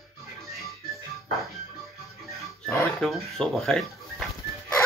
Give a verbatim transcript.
السلام عليكم، صوب بخير.